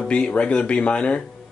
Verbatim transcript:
B, regular B minor.